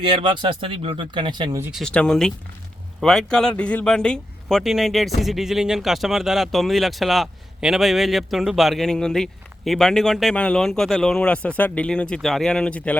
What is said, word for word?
Gear box వస్తుంది, Bluetooth connection, music system ఉంది. White colour diesel బండి, fourteen ninety eight CC diesel engine. Customer ధర తొమ్మిది లక్షల ఎనభై వేలు చెప్తుండు, బార్గెనింగ్ ఉంది. ఈ బండి కొంటే మన లోన్ కోతే లోన్ కూడా వస్తుంది సార్. ఢిల్లీ నుంచి, హర్యానా నుంచి తెలంగాణ